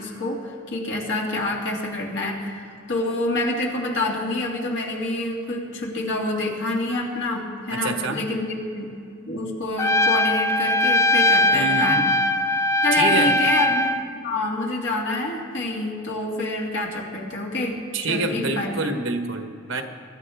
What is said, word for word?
इसको कि कैसा क्या कैसे करना है, तो मैं भी तेरे को बता दूंगी। अभी तो मैंने भी कुछ छुट्टी का वो देखा नहीं है अपना, है अच्छा, ना अच्छा। लेकिन उसको कोऑर्डिनेट करके फिर करते हैं प्लान। चलिए ठीक है, हाँ मुझे जाना है कहीं, तो फिर कैच अप करते हैं। ओके ठीक है, बिल्कुल बिल्कुल, बाय।